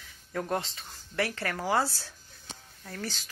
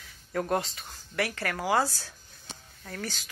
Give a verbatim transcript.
Eu gosto bem cremosa, aí misturo.